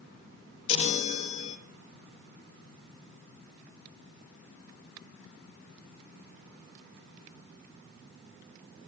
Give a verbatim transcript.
(no speech)